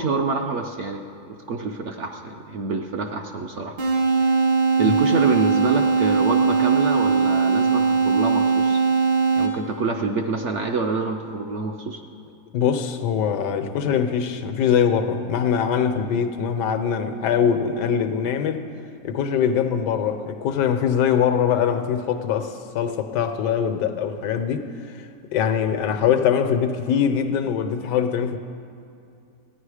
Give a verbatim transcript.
شاورما راحة، بس يعني تكون في الفراخ أحسن، يعني بحب الفراخ أحسن بصراحة. الكشري بالنسبة لك وجبة كاملة ولا لازم تخرج لها مخصوص؟ يعني ممكن تاكلها في البيت مثلا عادي ولا لازم تخرج لها مخصوص؟ بص، هو الكشري مفيش مفيش زيه بره. مهما عملنا في البيت ومهما قعدنا نحاول ونقلد ونعمل، الكشري بيتجاب من بره. الكشري مفيش زيه بره بقى لما تيجي تحط بقى الصلصه بتاعته بقى والدقه والحاجات دي. يعني انا حاولت اعمله في البيت كتير جدا، ووالدتي حاولت تعمله في